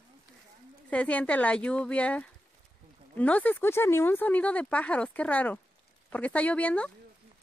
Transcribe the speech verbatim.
Se siente la lluvia. No se escucha ni un sonido de pájaros, qué raro. ¿Porque está lloviendo?